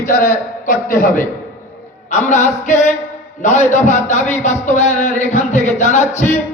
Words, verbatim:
বিচার করতে হবে। আমরা আজকে নয় দফা দাবি বাস্তবায়নের এখান থেকে জানাচ্ছি।